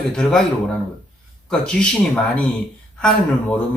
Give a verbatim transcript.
들어가기를 원하는 거예요. 그러니까 귀신이 많이 하늘을 모르면